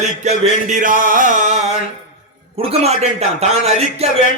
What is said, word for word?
அளிக்க வேண்டிறான், கொடுக்க மாட்டேன்ட்டான், தான் அளிக்க வேண்டும்.